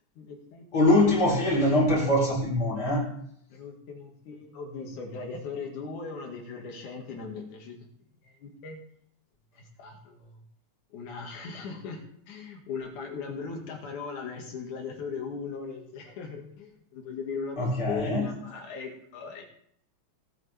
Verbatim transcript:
O l'ultimo film, non per forza filmone, eh. L'ultimo film ho visto Gladiatore due, uno dei più recenti, non mi è piaciuto per niente, è stato una, una, pa- una brutta parola verso il Gladiatore uno, nel sen- non voglio dire una Ok. bestemmia, ma ecco, è